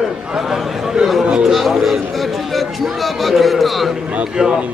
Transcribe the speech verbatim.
Makoni